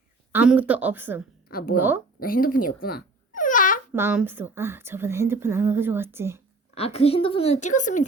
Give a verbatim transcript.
아무것도 없음. 아 뭐야? 뭐? 나 핸드폰이 없구나. 마음속. 아 저번에 핸드폰 안 가져갔지. 아 그 핸드폰은 찍었으면